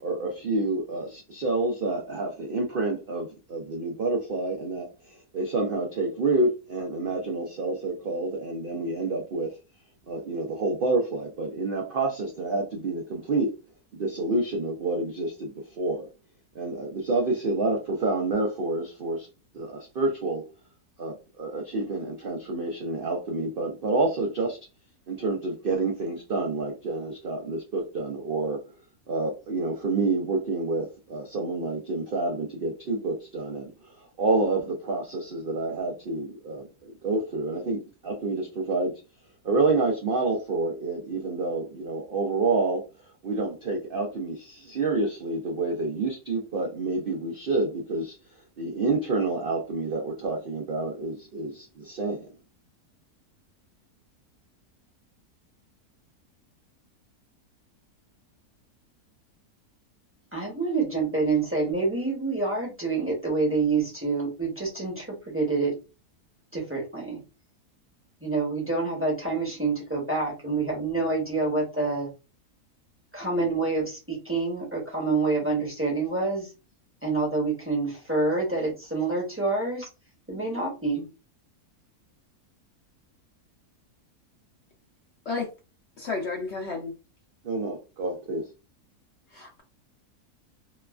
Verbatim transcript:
or a few uh, cells that have the imprint of, of the new butterfly, and that they somehow take root, and imaginal cells they're called, and then we end up with uh, you know, the whole butterfly. But in that process, there had to be the complete dissolution of what existed before. And uh, there's obviously a lot of profound metaphors for uh, spiritual uh, achievement and transformation in alchemy, but, but also just in terms of getting things done, like Jen has gotten this book done, or, uh, you know, for me, working with uh, someone like Jim Fadiman to get two books done, and all of the processes that I had to uh, go through. And I think alchemy just provides a really nice model for it, even though, you know, overall, we don't take alchemy seriously the way they used to, but maybe we should, because the internal alchemy that we're talking about is, is the same. I want to jump in and say maybe we are doing it the way they used to. We've just interpreted it differently. You know, we don't have a time machine to go back, and we have no idea what the common way of speaking or common way of understanding was. And although we can infer that it's similar to ours, it may not be. Well, I, sorry, Jordan, go ahead. No, no, go on, please.